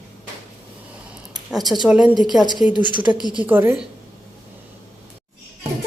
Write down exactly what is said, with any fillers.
আচ্ছা চলেন দেখি আজকে এই দুষ্টুটা কি কি করে।